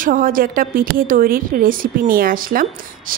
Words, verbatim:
সহজ একটা পিঠে তৈরির রেসিপি নিয়ে আসলাম।